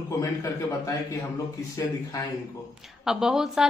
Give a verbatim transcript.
Comment करके बताएं कि हम लोग किससे दिखाएं इनको। अब बहुत सारे